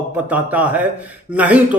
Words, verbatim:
बताता है, नहीं तो